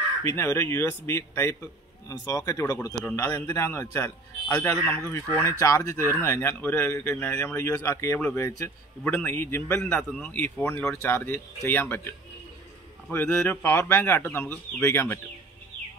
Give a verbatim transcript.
പിന്നെ ഒരു U S B type socket ഇവിടെ കൊടുത്തിട്ടുണ്ട്. അതെന്തിനാന്ന് വെച്ചാൽ അതിനകത്ത് നമുക്ക് ഈ ഫോണിൽ ചാർജ് തീർന്നു കഴിഞ്ഞാൽ ഒരു പിന്നെ നമ്മൾ യു എസ് ആ കേബിൾ ഉപയോഗിച്ച് ഇവിടുന്ന് ഈ ജിമ്പലിൻ്റെ അകത്തുനിന്ന് ഈ ഫോണിലോട്ട് ചാർജ് ചെയ്യാൻ പറ്റും. അപ്പോൾ ഇതൊരു പവർ ബാങ്ക് ആയിട്ട് നമുക്ക് ഉപയോഗിക്കാൻ പറ്റും.